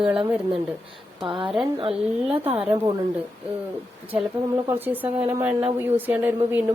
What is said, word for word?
നീളം വരുന്നുണ്ട്. താരൻ നല്ല താരം പോകുന്നുണ്ട്. ചിലപ്പോൾ നമ്മൾ കുറച്ച് ദിവസം അങ്ങനെ മണ്ണ യൂസ് ചെയ്യാണ്ട് വരുമ്പോൾ വീണ്ടും